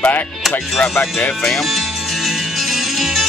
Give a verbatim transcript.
Back, takes you right back to F M.